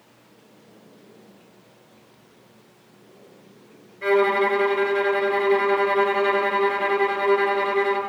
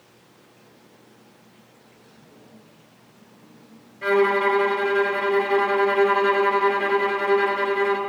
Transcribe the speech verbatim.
(no speech)